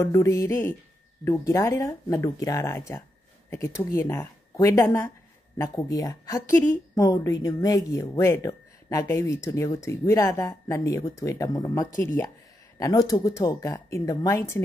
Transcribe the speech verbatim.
nduriri ndungirarira na ndungiraranja reke tugie na kwendana na kugia hakiri maundu-ini megie wendo na Ngai witu ni egutuiguira tha na ni egutwenda muno makiria na no tugutonga in the mighty